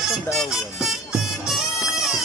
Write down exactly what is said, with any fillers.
القسم ده اول